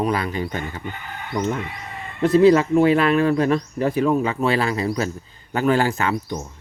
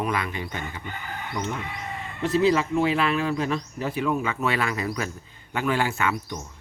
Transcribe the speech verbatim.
ลงรางให้เพื่อนนะครับลงรางมันจะมีหลักหน่วยรางนะเพื่อนๆเนาะเดี๋ยวสิลงหลักหน่วยรางให้เพื่อนๆหลักหน่วยรางสามตัว